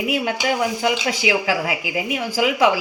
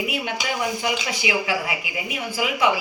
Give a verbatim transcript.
ಮತ್ತೆ ಒಂದು ಸ್ವಲ್ಪ ಶೇವ್ ಕರ್ದು ಹಾಕಿದ್ದೀನಿ, ಒಂದು ಸ್ವಲ್ಪ